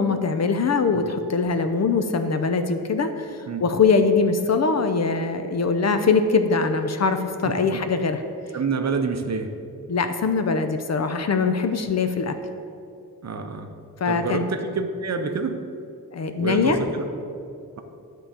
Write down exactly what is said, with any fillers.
ماما تعملها وتحط لها ليمون وسمنة بلدي وكده، إمم. وأخويا ييجي من الصلاة ي يقول لها: "فين الكبدة؟ أنا مش هاعرف أفطر أي حاجة غيرها." سمنة بلدي مش ليا. لأ، سمنة بلدي بصراحة، إحنا ما بنحبش الليا في الأكل. آه، آه. طب جرّبتِ فكان تاكلي كبدة نيّة قبل كده؟ آآ وهي نيّة؟ طازة كده؟